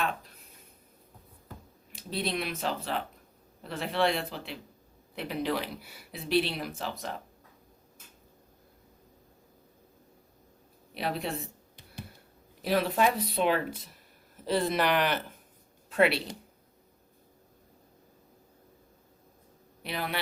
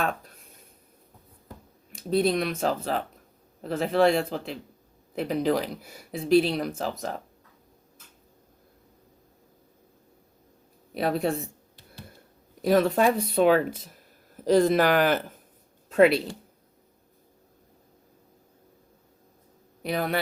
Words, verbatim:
up beating themselves up, because I feel like that's what they've, they've been doing, is beating themselves up. You know, because, you know, the Five of Swords is not pretty. You know, and that